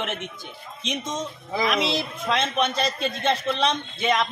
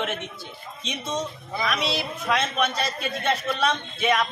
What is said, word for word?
করে দিচ্ছে। কিন্তু আমি স্বয়ং পঞ্চায়েতকে জিজ্ঞাসা করলাম যে